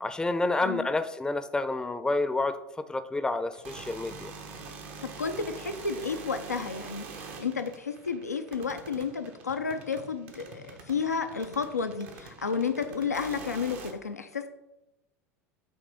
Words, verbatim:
عشان إن أنا أمنع إمم. نفسي إن أنا أستخدم الموبايل وأقعد فترة طويلة على السوشيال ميديا. طب كنت بتحس بإيه في وقتها يعني؟ أنت بتحس بإيه في الوقت اللي أنت بتقرر تاخد فيها الخطوة دي، أو إن أنت تقول لأهلك اعملوا كده، كان إحساس